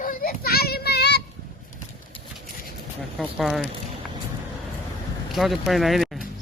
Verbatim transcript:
เข้าไปเราจะไปไหนเนี่ย